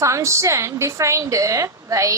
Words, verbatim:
function defined by